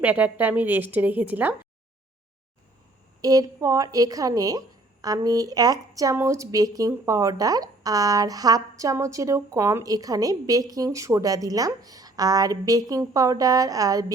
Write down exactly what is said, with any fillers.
ব্যাটারটা আমি রেস্টে রেখেছিলাম। এরপর এখানে আমি এক চামচ বেকিং পাউডার আর হাফ চামচেরও কম এখানে বেকিং সোডা দিলাম। আর বেকিং পাউডার আর